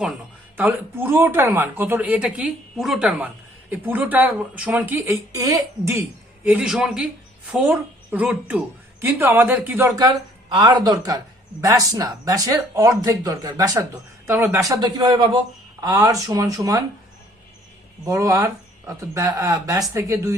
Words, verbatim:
পঞ্চান্ন, তাহলে পুরোটার মান কত? এটা কি পুরোটার মান, এই পুরোটার সমান কি এই এ ডি, এডি সমান কি ফোর রুট টু। কিন্তু আমাদের কি দরকার? আর দরকার, ব্যাস না, ব্যাসের অর্ধেক দরকার, ব্যাসার্ধ। তাহলে আমরা ব্যাসার্ধ কিভাবে পাবো? আর সমান সমান বড় আর, অর্থাৎ ব্যাস থেকে দুই